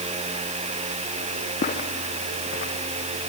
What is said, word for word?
(no speech)